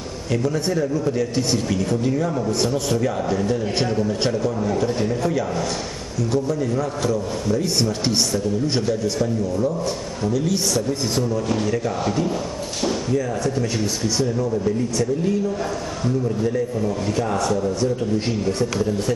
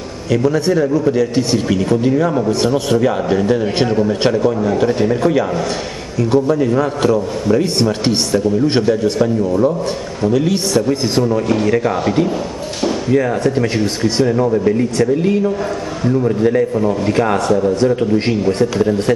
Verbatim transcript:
E buonasera al gruppo di artisti irpini, continuiamo questo nostro viaggio all'interno del centro commerciale Cogna Toretti di Mercogliano in compagnia di un altro bravissimo artista come Lucio Biagio Spagnuolo, modellista. Questi sono i recapiti, via settima circoscrizione nove Bellizia Avellino, il numero di telefono di casa zero otto due cinque sette tre sette